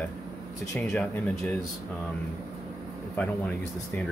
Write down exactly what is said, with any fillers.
to change out images, um, if I don't want to use the standard